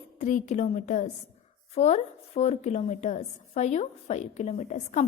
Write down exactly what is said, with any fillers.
three kilometers, four four kilometers, five five kilometers.